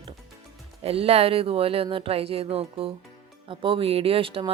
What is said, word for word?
കിട്ടും. എല്ലാവരും ഇതുപോലെ ഒന്ന് ട്രൈ ചെയ്ത് നോക്കൂ. അപ്പോൾ വീഡിയോ ഇഷ്ടമായി